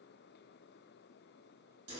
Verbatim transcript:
(no speech)